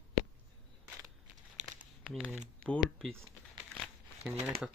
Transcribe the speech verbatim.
Miren, Pulpis. Genial estos